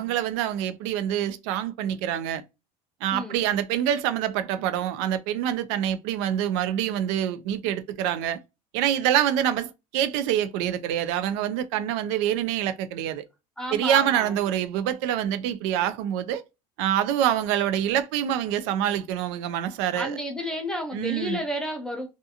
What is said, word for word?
அவங்கள வந்து அவங்க எப்படி வந்து ஸ்ட்ராங் பண்ணிக்கிறாங்க. அ அப்படி ம். அந்த பெண்கள் சம்மந்தப்பட்ட படம். அந்த பெண் வந்து தன்னை எப்படி வந்து மறுபடியும் வந்து மீட்டு எடுத்துக்கிறாங்க. ஏன்னா இதெல்லாம் வந்து நம்ம ஸ் கேட்டு செய்யக்கூடியது கிடையாது. அவங்க வந்து கண்ண வந்து வேணுன்னே இழக்க கிடையாது. ஆமா, தெரியாம ஆமா, நடந்த ஆமா. ஒரு விபத்துல வந்துட்டு இப்படி ஆகும்போது, அ அதுவும் அவங்களோட இழப்பையும் அவைங்க சமாளிக்கணும் அவங்க மனசார. அந்த இதுலேருந்து அவங்க வெளியில ம். வேற வரும்